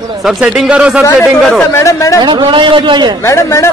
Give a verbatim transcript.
सब सेटिंग करो, सब सेटिंग करो। Madam madam madam madam madam